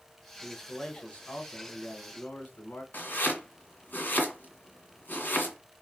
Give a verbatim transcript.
These fallacious also in that it ignores the mark